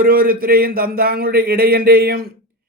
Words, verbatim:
ഓരോരുത്തരെയും തന്താങ്ങളുടെ ഇടയന്റെയും